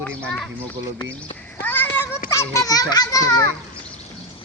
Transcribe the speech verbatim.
পরিমাণ হিমোগ্লোবিন, এই হেপিটাস খেলে